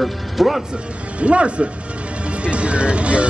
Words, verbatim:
Brunson, Larson. Your, your